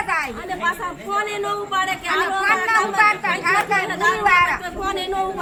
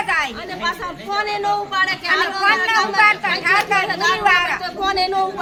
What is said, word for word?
અને પાછા ફોન એ નો ઉપાડે કે હાલો ફોન નો ઉપાડતા ફોન એ નો